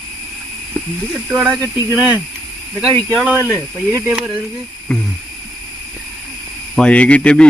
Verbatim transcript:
ഇത് കെട്ടുവാടാ കെട്ടിക്കണേ. ഇത് കഴിക്കാനുള്ളതല്ലേ? പയ്യെ കിട്ടിയ പോരെ നിനക്ക്? പയ്യെ കിട്ടിയ